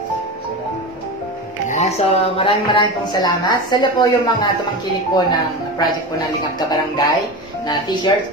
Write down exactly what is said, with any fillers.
Yeah, so maraming maraming pong salamat. Sila po yung mga tumangkilik po ng project po ng Lingap Ka Barangay na t-shirt.